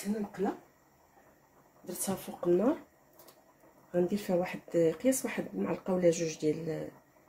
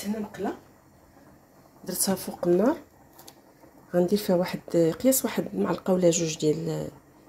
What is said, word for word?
هنا مقله درتها فوق النار، غندير فيها واحد قياس واحد معلقه ولا جوج ديال